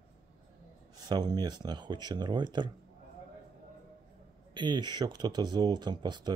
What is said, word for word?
совместно Хучинройтер и еще кто-то золотом поставил.